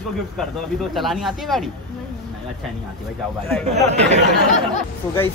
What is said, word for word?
इसको गिफ्ट कर दो। अभी तो चलानी आती है गाड़ी? नहीं, अच्छा नहीं आती भाई, जाओ भाई। तो गाइस